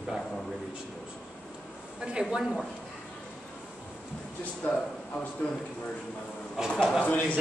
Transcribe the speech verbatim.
background radiation doses. Okay, one more. Just, uh, I was doing the conversion, by the way. I was doing